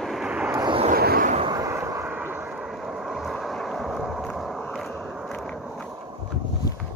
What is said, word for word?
(no speech)